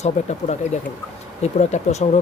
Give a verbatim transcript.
সব একটা প্রোডাক্ট এই দেখেন এই প্রোডাক্ট আপনারা সংগ্রহ